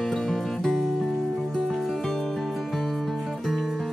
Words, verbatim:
(no speech)